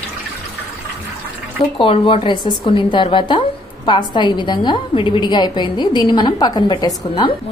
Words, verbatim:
So cold water వేసేసుకున్న తర్వాత pasta ఈ విధంగా విడివిడిగా అయిపోయింది. దీన్ని మనం పక్కన పెట్టేసుకుందాం.